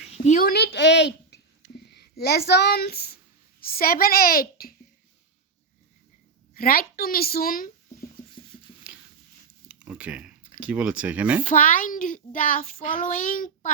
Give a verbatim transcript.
Unit eight, Lessons seven eight. Write to me soon. Okay. কি বলেছে এখানে? Find the following